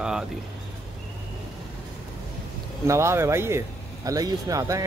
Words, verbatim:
आदि नवाब है भाई ये, अलग ही उसमें आता है।